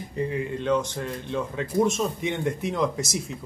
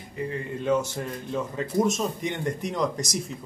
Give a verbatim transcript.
eh, los, eh, los recursos tienen destino específico.